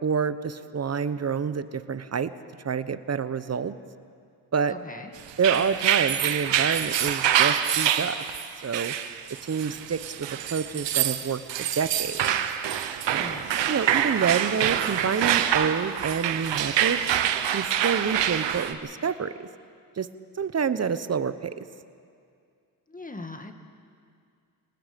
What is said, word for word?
or just flying drones at different heights to try to get better results. But there are times when the environment is just too tough, so the team sticks with approaches that have worked for decades. You know, even then, though, combining old and new methods can still lead to important discoveries, just sometimes at a slower pace. Yeah,